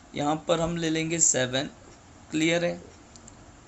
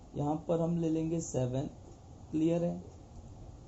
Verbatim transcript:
यहाँ पर हम ले लेंगे सेवन, क्लियर है।